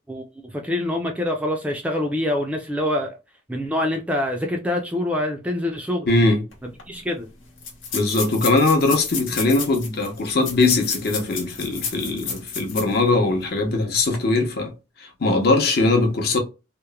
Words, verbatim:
وفاكرين ان هم كده خلاص هيشتغلوا بيها، والناس اللي هو من النوع اللي انت ذاكر ثلاث شهور وهتنزل الشغل. امم ما بتجيش كده. بالظبط. وكمان انا دراستي بتخليني اخد كورسات بيسكس كده في ال في ال في ال في البرمجه والحاجات بتاعت السوفت وير، فما اقدرش انا بالكورسات